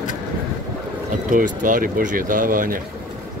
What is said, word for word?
A to je stvari Božje davanje.